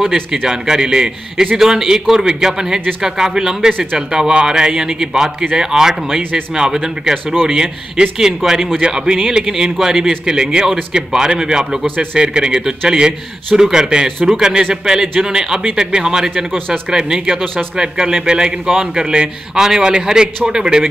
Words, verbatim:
खुद इसकी जानकारी ले। इसी दौरान एक और विज्ञापन है जिसका काफी लंबे से चलता हुआ आ रहा है, यानी कि बात की जाए आठ मई से इसमें आवेदन प्रक्रिया शुरू हो रही है। इसकी इंक्वायरी मुझे अभी नहीं है, लेकिन इंक्वायरी भी इसके लेंगे और इसके बारे में भी आप लोगों से शेयर करेंगे। तो चलिए शुरू करते हैं। शुरू करने से पहले जिन्होंने अभी तक भी हमारे चैनल को सब्सक्राइब नहीं किया तो सब्सक्राइब कर लें, बेल आइकन को ऑन कर लें। आने वाले हर एक छोटे बड़े